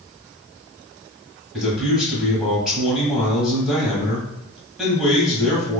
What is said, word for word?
It appears to be about twenty miles in diameter and weighs therefore